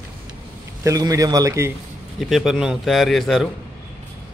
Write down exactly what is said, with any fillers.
Telugu medium వాళ్ళకి ఈ పేపర్ను తయారు చేశారు.